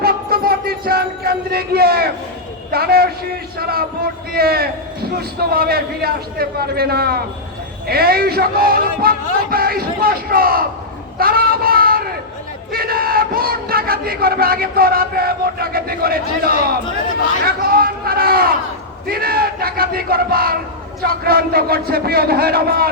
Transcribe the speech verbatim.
বক্তব্য দিচ্ছেন কেন্দ্রে গিয়ে ধানের শীষ ছাড়া ভোট দিয়ে সুস্থভাবে ফিরে আসতে পারবে না। এই সকল বক্তব্যে স্পষ্ট তারা আবার দিনে ভোট ডাকাতি করবে। আগে তো রাতে ভোট ডাকাতি করেছিল, এখন তারা দিনে ডাকাতি করবার চক্রান্ত করছে। প্রিয় ভাইয়ের আমার,